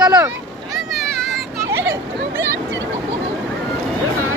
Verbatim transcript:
চলো